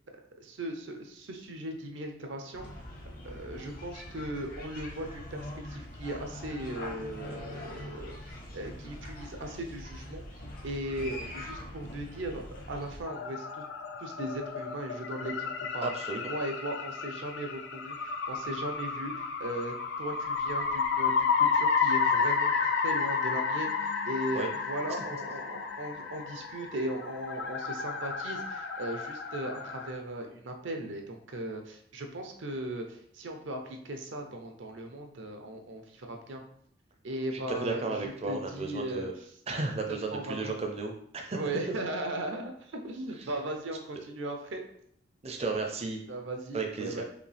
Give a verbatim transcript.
Ce, ce, ce sujet d'immigration, euh, je pense qu'on le voit d'une perspective qui est assez, euh, euh, qui utilise assez de jugement. Et juste pour te dire, à la fin, on reste tous, tous des êtres humains. Et je donne l'exemple par exemple. Absolument. Moi et toi, on s'est jamais reconnus, on s'est jamais vus. Euh, toi, tu viens d'une d'une culture qui est vraiment très loin de la mienne. Et Ouais. voilà, on, s- on- on discute et on, on- on se sympathise euh, juste euh, à travers euh, une appel. Et donc, euh, je pense que si on peut appliquer ça dans, dans le monde, euh, on, on vivra bien. Et Je suis tout à fait bah, d'accord je avec toi. te On a dis besoin euh, de, on a de besoin de prendre plus de gens un... comme nous. Ouais. Bah, vas-y, on continue après. Je te remercie. Bah, vas-y, avec bye plaisir. bye.